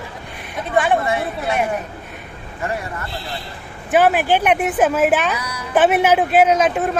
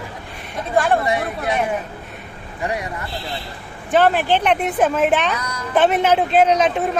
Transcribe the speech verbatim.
તો કીધું હાલો હું ગુરુકુળ વાયા ઘરે યાર આ જો મેં કેટલા દિવસે મળ્યા તમિલનાડુ કેરલા ટૂર